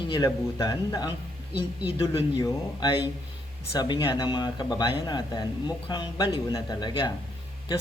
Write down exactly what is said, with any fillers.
nilabutan na ang idolo nyo ay, sabi nga ng mga kababayan natin, mukhang baliw na talaga.